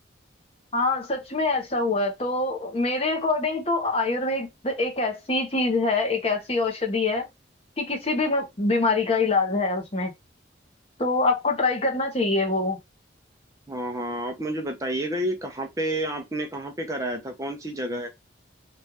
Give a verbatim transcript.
हाँ, सच में ऐसा हुआ है। तो मेरे अकॉर्डिंग तो आयुर्वेद एक ऐसी चीज है, एक ऐसी औषधि है कि किसी भी म- बीमारी का इलाज है उसमें। तो आपको ट्राई करना चाहिए वो। हाँ हाँ, आप मुझे बताइएगा ये कहाँ पे आपने कहाँ पे कराया था, कौन सी जगह है।